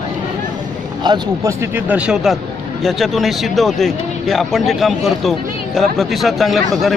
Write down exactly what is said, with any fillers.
आज उपस्थितीत दर्शवतात, याच्यातून हे सिद्ध होते की आपण जे काम करतो त्याला प्रतिसाद चांगल्या प्रकारे